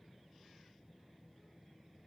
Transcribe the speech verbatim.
(no speech)